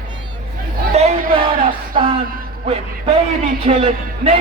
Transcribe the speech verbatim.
They better stand with baby killing.